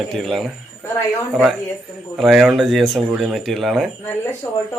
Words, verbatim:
മെറ്റീരിയലാണ്, റയോണിന്റെ ജി എസും കൂടിയ മെറ്റീരിയലാണ്. നല്ല ഷോർട്ട്